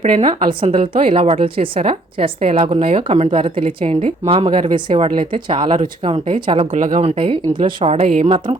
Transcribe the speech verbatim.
ఎప్పుడైనా అలసందలతో ఇలా వడలు చేశారా? చేస్తే ఎలాగున్నాయో కమెంట్ ద్వారా తెలియచేయండి. మా అమ్మగారు వేసే వడలు అయితే చాలా రుచిగా ఉంటాయి, చాలా గుల్లగా ఉంటాయి. ఇందులో సోడా ఏమాత్రం